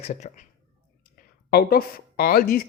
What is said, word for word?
et cetera. Out of all these